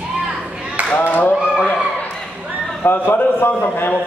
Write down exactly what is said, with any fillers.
Uh, okay. Uh, so I did a song from Hamilton.